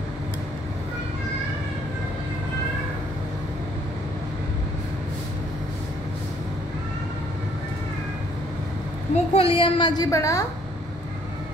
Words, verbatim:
मुंह खोलिए अम्मा जी बड़ा।